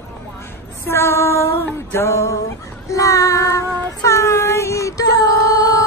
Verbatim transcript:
So do la ti do.